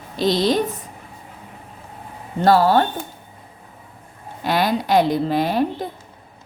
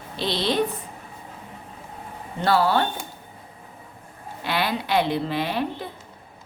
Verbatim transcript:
is not an element